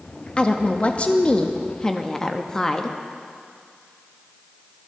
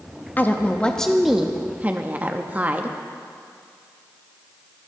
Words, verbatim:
"I don't know what you mean," Henrietta replied.